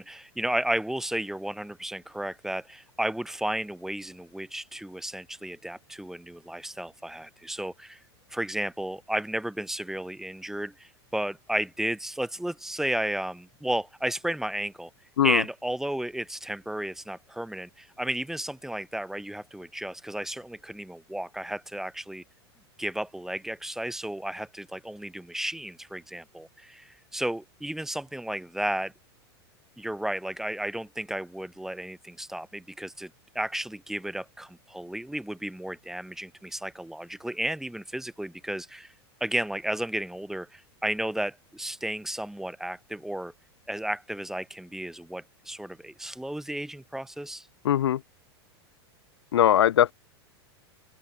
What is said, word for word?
You know, I, I will say you're one hundred percent correct that I would find ways in which to essentially adapt to a new lifestyle if I had to. So, for example, I've never been severely injured, but I did. s- Let's let's say I um well I sprained my ankle, Mm, and although it- it's temporary, it's not permanent. I mean, even something like that, right? You have to adjust because I certainly couldn't even walk. I had to actually give up leg exercise, so I had to like only do machines, for example. So even something like that, you're right. Like I, I don't think I would let anything stop me because to actually give it up completely would be more damaging to me psychologically and even physically because again, like as I'm getting older, I know that staying somewhat active or as active as I can be is what sort of a slows the aging process. mhm. No, I definitely